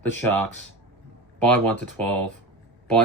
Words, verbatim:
the Sharks by one to twelve.